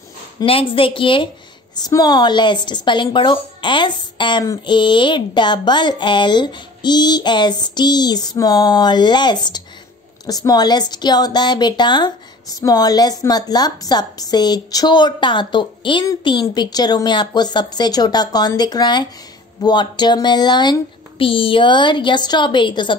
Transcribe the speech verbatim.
Next देखिए smallest, spelling पढ़ो S M A double L E S T, smallest. Smallest क्या होता है बेटा? स्मॉलेस्ट मतलब सबसे छोटा। तो इन तीन पिक्चरों में आपको सबसे छोटा कौन दिख रहा है? वाटरमेलन, पियर या स्ट्रॉबेरी? तो सब